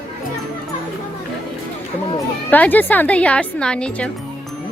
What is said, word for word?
Tamam oğlum. Bence sen de yersin anneciğim.